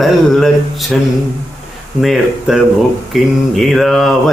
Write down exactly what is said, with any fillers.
നല്ലച്ഛൻ നേർത്ത നോക്കിൻ നിലാവ